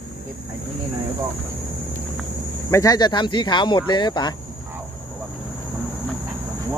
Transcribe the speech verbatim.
เก็บไอ้ที่นี่หน่อยก็ไม่ใช่จะทำสีขาวหมดเลยหรือเปล่าขาวเพราะว่ามันมันตัดกับหัว